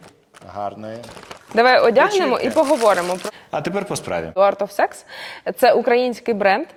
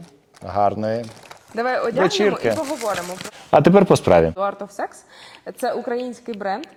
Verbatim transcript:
гарної. Давай одягнемо вечірки і поговоримо. А тепер по справі. Art of Sex – це український бренд,